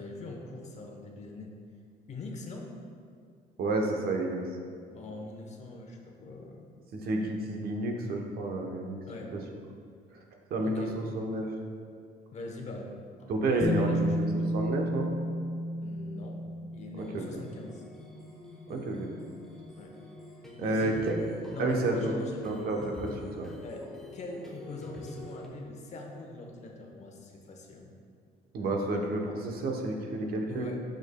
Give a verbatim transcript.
J'avais vu, on trouve ça au début des années. Une X, non? Ouais, c'est ça, Unix. En mille neuf cents, euh, je sais pas quoi. C'était Kitty Linux, je crois, euh, Unix, Ouais, bien sûr. C'est en ok. mille neuf cent soixante-neuf. Vas-y, bah, Ton père, il est vas-y, né en bah là, je, je- mille neuf cent soixante-neuf, non? Non, il est né Ok, en ok. soixante-quinze. Ok, ok. Ouais. Vas-y, Euh, quel- quel- Ah Non, oui, c'est à moi toi. j'en j'en ai Non, une. frère, t'as pas suite, toi. Euh, quel composant est souvent appelé le cerveau de l'ordinateur? Bon, ça c'est facile, hein. Bah, ça doit être le processeur, c'est lui qui fait les calculs. Ouais,